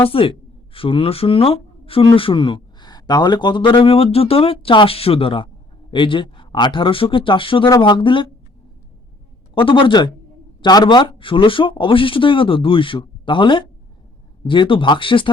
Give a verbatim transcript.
আছে শূন্য শূন্য শূন্য শূন্য, তাহলে কত দ্বারা বিভাজ্য হতে হবে? চারশো দ্বারা। এই যে আঠারোশোকে চারশো দ্বারা ভাগ দিলে কতবার যায়? চারবার, ষোলোশো, অবশিষ্ট থেকে কত? দুইশো। তাহলে যেহেতু ভাগশেষ